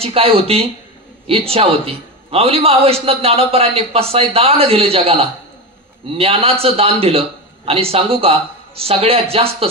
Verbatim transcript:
काय होती? इच्छा होती. माऊली महावैष्णव ज्ञानोबरांनी पसाई दान दिलं जगाला, ज्ञानाचं दान दिलं. आणि सांगू का, सगळ्यात जास्त